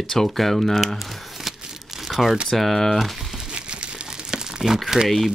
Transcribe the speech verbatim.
tógán carta in Craib